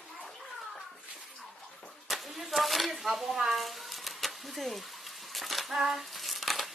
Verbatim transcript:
你说我有茶包吗？不对。啊。